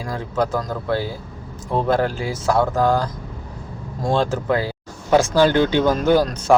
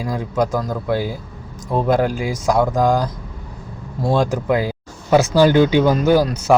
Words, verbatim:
ಐನೂರ ಇಪ್ಪತ್ತೊಂದು ರೂಪಾಯಿ. ಊಬರಲ್ಲಿ ಸಾವಿರದ ಮೂವತ್ತು ರೂಪಾಯಿ. ಪರ್ಸ್ನಲ್ ಡ್ಯೂಟಿ ಬಂದು ಒಂದು ಸಾವಿರ